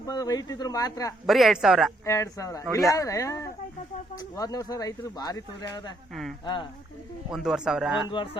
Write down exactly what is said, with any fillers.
right ಇದ್ರು ಮಾತ್ರ ಬರೀ ಎರಡ್ ಸಾವಿರ ಎರಡ್ ಸಾವಿರ ನೋಡಿ ಹೋದ್ನ ವರ್ಷ ರೈತರು ಭಾರಿ ತೊಂದರೆ ಆಗದ ಒಂದೂವರೆ ಸಾವಿರ ಒಂದೂವರೆ ಸಾವಿರ